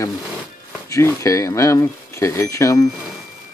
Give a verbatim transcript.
M G, K M M, K H M,